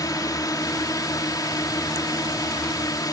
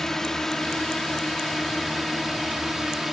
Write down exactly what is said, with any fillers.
(no speech)